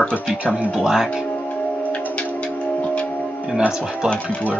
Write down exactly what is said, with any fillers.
with becoming black, and that's why black people are